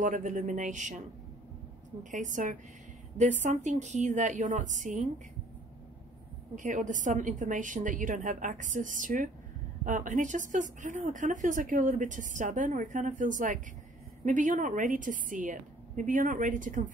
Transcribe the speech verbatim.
a lot of illumination. Okay, so there's something here that you're not seeing, okay, or there's some information that you don't have access to, um, and it just feels, I don't know, it kind of feels like you're a little bit too stubborn, or it kind of feels like maybe you're not ready to see it, maybe you're not ready to confront